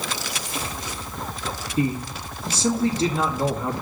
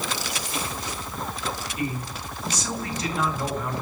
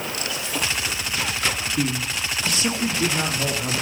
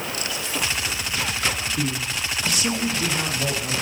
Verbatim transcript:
He simply did not know how to